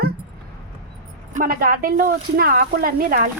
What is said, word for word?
మన గార్డెన్లో వచ్చిన ఆకులన్నీ రాలి